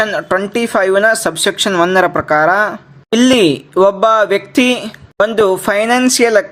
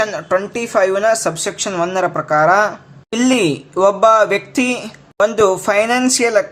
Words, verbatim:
twenty five ನ subsection one ರ ಪ್ರಕಾರ ಇಲ್ಲಿ ಒಬ್ಬ ವ್ಯಕ್ತಿ ಒಂದು ಫೈನಾನ್ಸಿಯಲ್